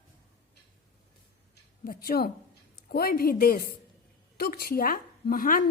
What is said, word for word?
बच्चों, कोई भी देश तुच्छ या महान